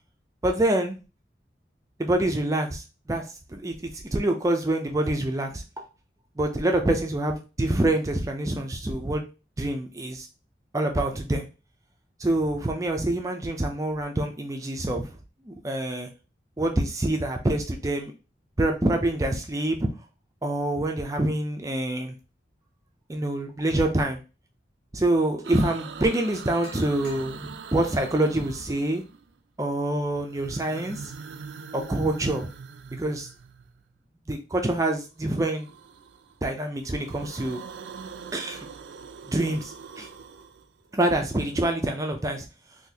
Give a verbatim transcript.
But then the body is relaxed. That's it, it, it only occurs when the body is relaxed. But a lot of persons will have different explanations to what dream is all about to them. So for me, I would say human dreams are more random images of uh, what they see that appears to them, prob- probably in their sleep or when they're having, uh, you know, leisure time. So if I'm bringing this down to what psychology would say, or neuroscience, or culture, because the culture has different dynamics when it comes to dreams, rather spirituality and all of that.